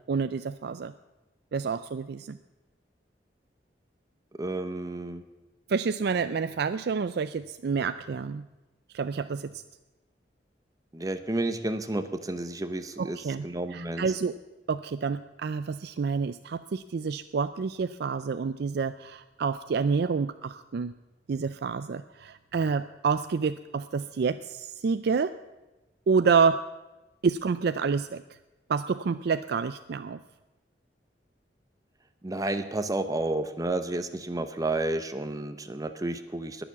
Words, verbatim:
ohne diese Phase. Wär's auch so gewesen? Ähm. Verstehst du meine meine Fragestellung oder soll ich jetzt mehr erklären? Ich glaube, ich habe das jetzt Ja, ich bin mir nicht ganz hundertprozentig sicher, wie du's jetzt Okay. genau meinst. Also, okay, dann, äh, was ich meine ist, hat sich diese sportliche Phase und diese auf die Ernährung achten, diese Phase, äh, ausgewirkt auf das Jetzige oder ist komplett alles weg? Passt du komplett gar nicht mehr auf? Nein, ich passe auch auf, ne? Also, ich esse nicht immer Fleisch und natürlich gucke ich, da